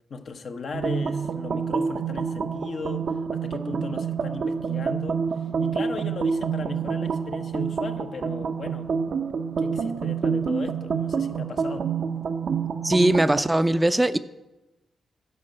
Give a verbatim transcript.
nuestros celulares, los micrófonos están encendidos, hasta qué punto nos están investigando. Y claro, ellos lo dicen para mejorar la experiencia de usuario, pero bueno, ¿qué existe detrás de todo esto? No sé si te ha pasado. Sí, me ha pasado mil veces. Y